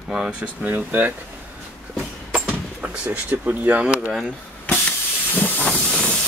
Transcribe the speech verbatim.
Máme šest minutek, tak se ještě podíváme ven.